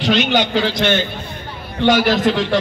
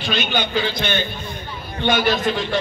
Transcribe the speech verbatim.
training লাভ করেছে